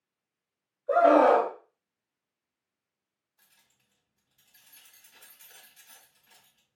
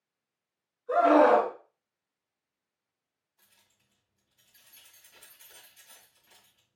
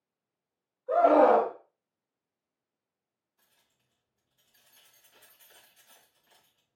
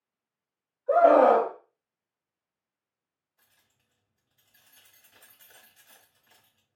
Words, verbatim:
(no speech)